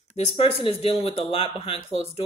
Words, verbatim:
This person is dealing with a lot behind closed doors.